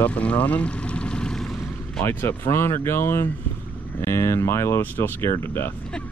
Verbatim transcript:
Up and running. Lights up front are going, and Milo's still scared to death.